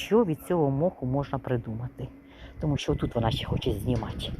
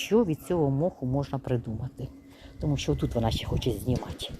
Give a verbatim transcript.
що від цього моху можна придумати. Тому що тут вона ще хоче знімати.